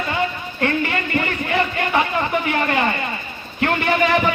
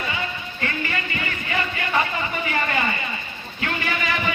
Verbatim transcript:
Indian police act के तहत दिया गया है। क्यों दिया गया है?